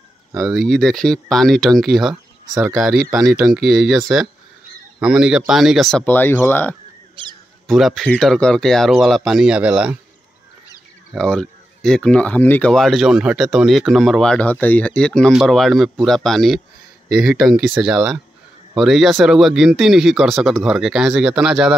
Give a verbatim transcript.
और ये देखी पानी टंकी है, सरकारी पानी टंकी। एजे से हमनी के पानी का सप्लाई होला, पूरा फिल्टर करके आर ओ वाला पानी आवेला। और एक न, हमनी का वार्ड जौन हटे तो एक नंबर वार्ड है, तो एक नंबर वार्ड में पूरा पानी यही टंकी से जाला। और एजा से रहुआ गिनती नहीं कर सकत घर के, कहे से इतना ज़्यादा